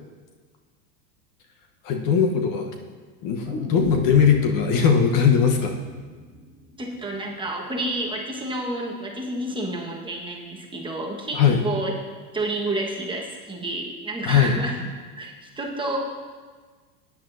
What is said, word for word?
はい、どんなことが、どんなデメリットが今浮かんでますか？ちょっとなんか、これ、私のもん、私自身の問題なんですけど、結はい、構一人暮らしが好きで、なんか はい。人と